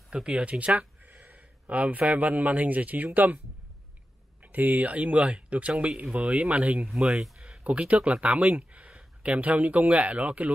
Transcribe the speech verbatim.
cực kỳ là chính xác. À, về phần màn hình giải trí trung tâm thì i mười được trang bị với màn hình mười có kích thước là tám inch, kèm theo những công nghệ đó là kết nối